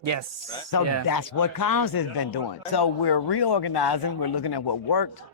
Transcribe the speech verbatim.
Yes. So yeah. that's what Comms has been doing. So we're reorganizing. We're looking at what worked,